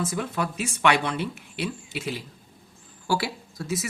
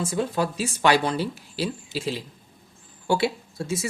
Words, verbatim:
responsible for this pi bonding in ethylene. Okay, so this is